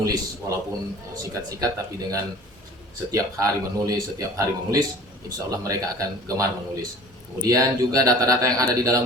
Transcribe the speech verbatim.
Nulis walaupun sikat-sikat, tapi dengan setiap hari menulis, setiap hari menulis, insya Allah mereka akan gemar menulis. Kemudian juga data-data yang ada di dalam